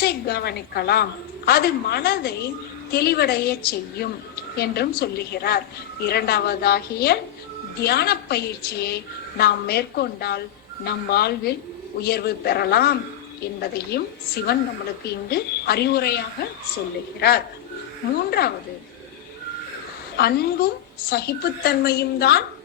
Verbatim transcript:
கவனிக்கலாம். அது மனதை தெளிவடைய செய்யும் என்றும் சொல்லுகிறார். இரண்டாவதாகிய தியான பயிற்சியை நாம் மேற்கொண்டால் நம் வாழ்வில் உயர்வு பெறலாம் என்பதையும் சிவன் நம்மளுக்கு இங்கு அறிவுரையாக சொல்லுகிறார். மூன்றாவது, அன்பும் சகிப்புத்தன்மையும் தான்